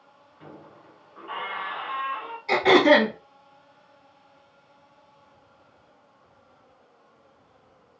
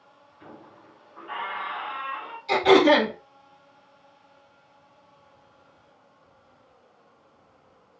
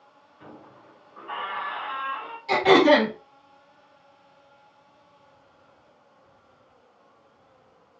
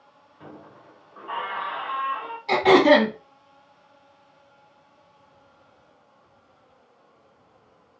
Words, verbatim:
(no speech)